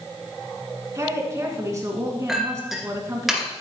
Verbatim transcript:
Pack it carefully so it won't get lost before the company...